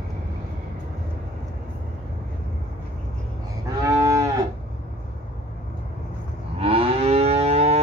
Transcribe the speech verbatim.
(no speech)